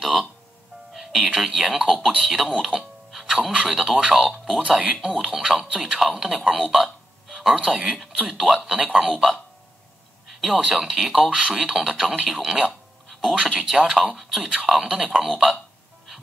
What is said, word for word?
得，一只掩口不齐的木桶，盛水的多少不在于木桶上最长的那块木板，而在于最短的那块木板。要想提高水桶的整体容量，不是去加长最长的那块木板，